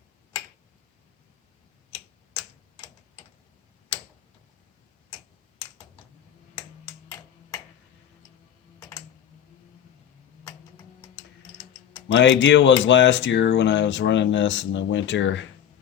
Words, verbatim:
My idea was last year when I was running this in the winter,